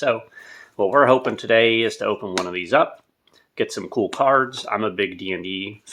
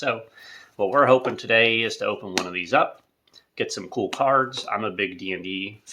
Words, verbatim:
So what we're hoping today is to open one of these up, get some cool cards. I'm a big D and D